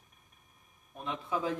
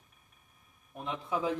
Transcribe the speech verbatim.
On a travaillé